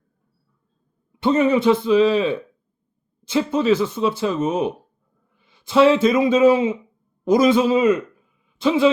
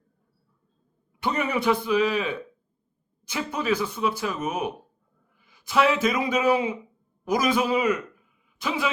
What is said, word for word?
통영경찰서에 체포돼서 수갑차고 차에 대롱대롱 오른손을 천장에